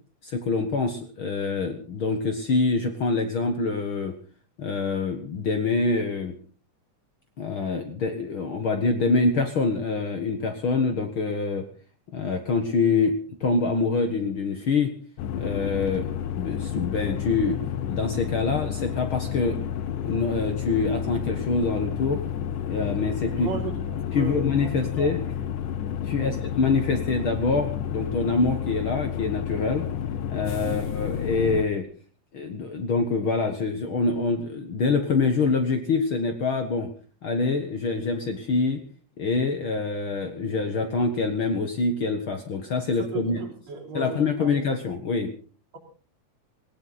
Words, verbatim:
ce que l'on pense. Euh, donc, si je prends l'exemple euh, euh, d'aimer, euh, on va dire d'aimer une personne, euh, une personne, donc euh, euh, quand tu tombes amoureux d'une d'une fille, euh, ben, tu, dans ces cas-là, c'est pas parce que euh, tu attends quelque chose en retour, euh, mais c'est plus, tu veux manifester, tu essaies de manifester d'abord donc ton amour qui est là, qui est naturel. Euh, et, et donc voilà, on, on, dès le premier jour, l'objectif ce n'est pas bon, allez, j'aime cette fille et euh, j'attends qu'elle m'aime aussi, qu'elle fasse. Donc ça c'est le premier, c'est la première communication, oui.